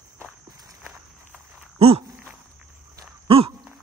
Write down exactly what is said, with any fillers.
Ooh. Ooh.